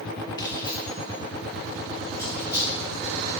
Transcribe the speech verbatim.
(no speech)